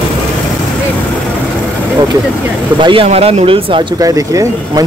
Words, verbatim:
Okay okay. तो भाई हमारा नूडल्स आ चुका है, देखिए।